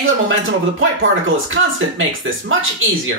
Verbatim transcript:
angular momentum over the point particle is constant makes this much easier.